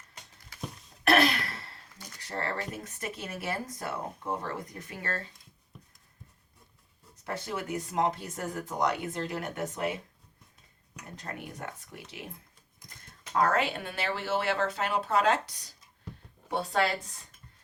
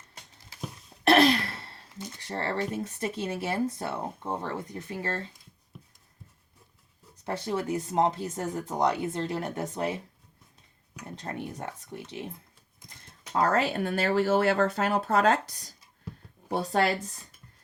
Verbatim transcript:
Make sure everything's sticking again, so go over it with your finger. Especially with these small pieces, it's a lot easier doing it this way than trying to use that squeegee. All right, and then there we go. We have our final product. Both sides